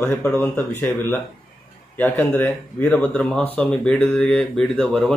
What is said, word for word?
ಭಯಪಡುವಂತ ವಿಷಯವಿಲ್ಲ. ಯಾಕಂದ್ರೆ ವೀರಭದ್ರ ಮಹಾಸ್ವಾಮಿ ಬೇಡಿದರಿಗೆ ಬೇಡಿದ ವರವನ್ನು